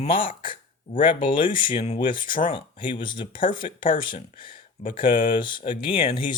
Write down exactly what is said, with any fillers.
mock revolution with Trump. He was the perfect person because, again, he's